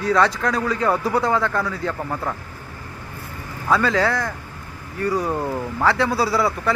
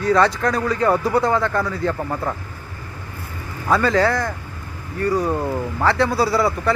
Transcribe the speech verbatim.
ಈ ರಾಜಕಾರಣಿಗಳಿಗೆ ಅದ್ಭುತವಾದ ಕಾನೂನು ಇದೆಯಪ್ಪ ಮಾತ್ರ. ಆಮೇಲೆ ಇವರು ಮಾಧ್ಯಮದವ್ರು ಇದಾರಲ್ಲ ತುಕಾಲಿ